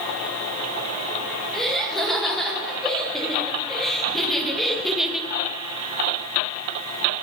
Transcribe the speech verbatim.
(no speech)